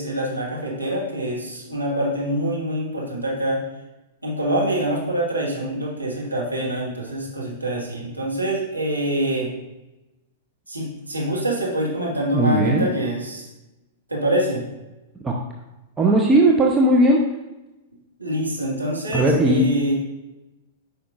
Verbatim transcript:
de la zona cafetera, que es una parte muy, muy importante acá en Colombia, digamos por la tradición, lo que es el café, ¿no? Entonces, cositas así. Entonces, eh, si, si gustas, te puedo ir comentando Muy más bien. detalles. ¿Te parece? Ok. Oh, sí, me parece muy bien. Listo. A ver, Entonces, y eh,